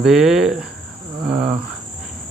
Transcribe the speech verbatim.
they uh,